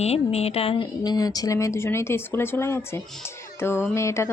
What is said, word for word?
মেয়েটা ছেলে মেয়ে দুজনেই তো স্কুলে চলে গেছে। তো মেয়েটা তো